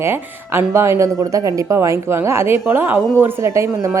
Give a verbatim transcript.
அன்பாக வாங்கிட்டு வந்து கொடுத்தா கண்டிப்பாக வாங்கிக்குவாங்க. அதே போல் அவங்க ஒரு சில டைம் இந்த மாதிரி